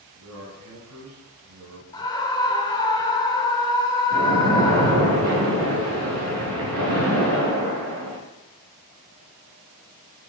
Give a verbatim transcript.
There are anchors, and there are...